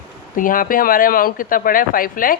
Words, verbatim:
तो यहाँ पे हमारा अमाउंट कितना पड़ा है, फाइव लैख